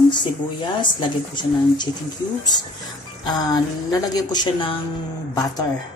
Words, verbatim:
sibuyas, lagyan ko siya ng chicken cubes. Uh, lalagyan ko siya ng butter.